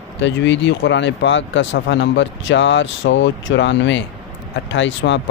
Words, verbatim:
तजवीदी कुरान पाक का सफ़ा नंबर चार सौ चौरानवे अट्ठाईसवां